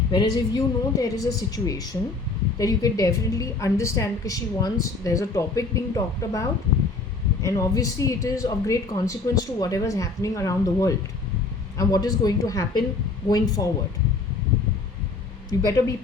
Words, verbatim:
Whereas if you know there is a situation that you can definitely understand because she wants, there's a topic being talked about, and obviously it is of great consequence to whatever is happening around the world and what is going to happen going forward. You better be